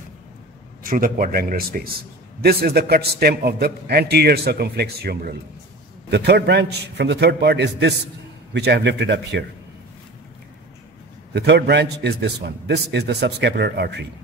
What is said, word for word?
through the quadrangular space. This is the cut stem of the anterior circumflex humeral. The third branch from the third part is this, which I have lifted up here. The third branch is this one. This is the subscapular artery.